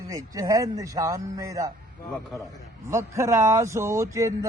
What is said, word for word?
ਵਿੱਚ ਹੈ ਨਿਸ਼ਾਨ ਮੇਰਾ ਵੱਖਰਾ ਵੱਖਰਾ ਸੋਚ